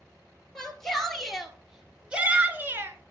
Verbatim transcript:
I'll kill you! Get out here!